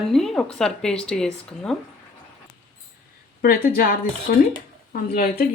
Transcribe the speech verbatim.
అన్నీ ఒకసారి పేస్ట్ చేసుకుందాం. ఇప్పుడైతే జార్ తీసుకొని అందులో అయితే